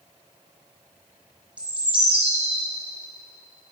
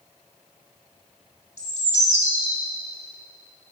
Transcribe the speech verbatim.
(no speech)